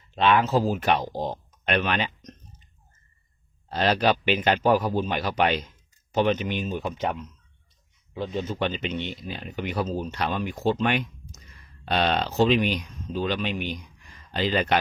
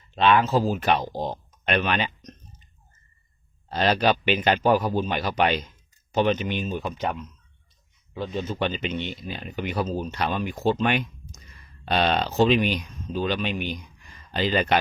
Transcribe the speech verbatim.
ล้างข้อมูลเก่าออกอะไรประมาณนี้แล้วก็เป็นการป้อนข้อมูลใหม่เข้าไปเพราะมันจะมีหน่วยความจำรถยนต์ทุกวันจะเป็นอย่างนี้เนี่ยก็มีข้อมูลถามว่ามีโค้ดไหมเอ่อโค้ดไม่มีดูแล้วไม่มีอันนี้รายการ